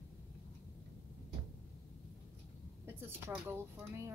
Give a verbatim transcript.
It's a struggle for me